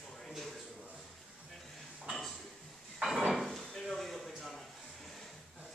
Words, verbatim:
We'll make this one last. Maybe I'll leave the things on that.